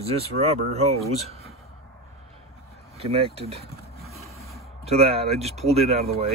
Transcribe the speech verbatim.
This rubber hose connected to that. I just pulled it out of the way.